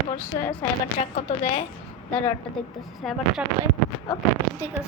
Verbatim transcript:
করছে cyber truck কত দেয় দাঁড়াটা দেখতেছি সাইবার ট্রাক ওকে ঠিক আছে